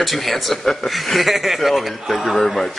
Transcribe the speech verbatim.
Too handsome. Tell me. Thank you very much.